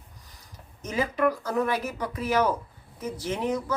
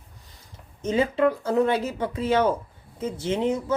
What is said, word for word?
electron અનુરાગી પ્રક્રિયાઓ કે જેની ઉપર